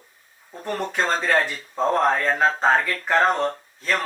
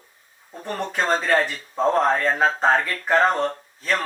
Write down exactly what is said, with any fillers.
उपमुख्यमंत्री अजित पवार यांना टार्गेट करावं हे